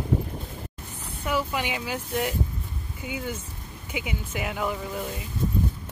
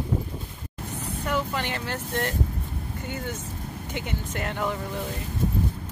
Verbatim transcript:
So funny I missed it. Cookies is kicking sand all over Lily.